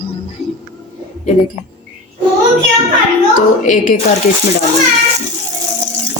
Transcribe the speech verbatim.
ये देखें, तो एक एक करके इसमें डालूंगी।